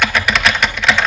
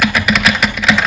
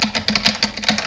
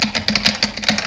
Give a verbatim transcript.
(no speech)